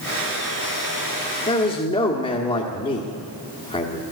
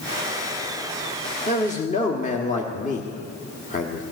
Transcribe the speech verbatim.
There is no man like me, cried the